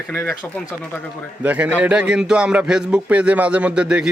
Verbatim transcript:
দেখেন একশো পঞ্চান্ন টাকা করে। দেখেন এটা কিন্তু আমরা ফেসবুক পেজে মাঝে মধ্যে দেখি